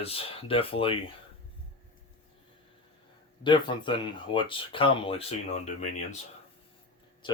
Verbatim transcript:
is definitely different than what's commonly seen on Dominions.